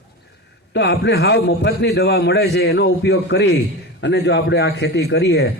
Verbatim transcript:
તો આપણે હાવ મફતની દવા મળે છે એનો ઉપયોગ કરી અને જો આપણે આ ખેતી કરીએ